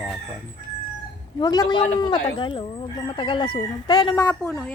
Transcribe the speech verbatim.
Huwag lang yung matagal, oh. Huwag lang matagal na sunog. Tayo ng mga puno.